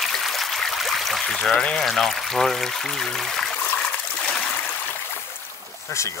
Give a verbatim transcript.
She's ready or no? Oh, yeah, she is. There she goes.